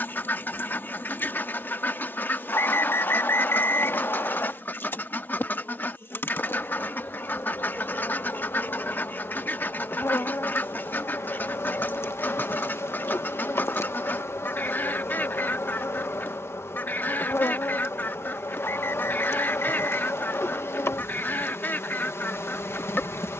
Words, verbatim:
(no speech)